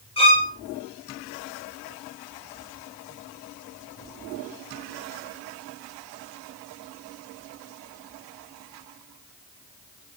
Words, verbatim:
(no speech)